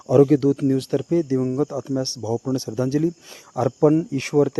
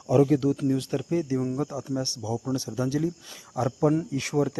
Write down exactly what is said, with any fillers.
आरोग्य दूत न्यूजतर्फे दिवंगत आत्म्यास भावपूर्ण श्रद्धांजली अर्पण. ईश्वर